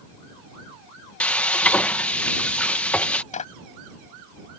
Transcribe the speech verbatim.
(no speech)